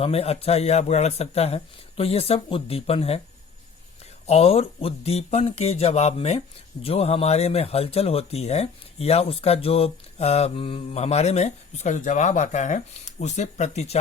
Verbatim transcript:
हमें अच्छा या बुरा लग सकता है। तो ये सब उद्दीपन है, और उद्दीपन के जवाब में जो हमारे में हलचल होती है या उसका जो आ, हमारे में उसका जो जवाब आता है उसे प्रतिचार